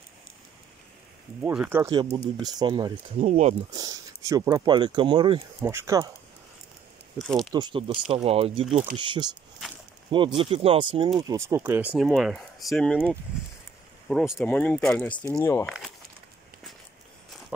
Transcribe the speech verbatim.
Боже, как я буду без фонарика. Ну ладно. Все, пропали комары, мошка. Это вот то, что доставало. Дедок исчез. Ну вот за пятнадцать минут, вот сколько я снимаю, семь минут, просто моментально стемнело.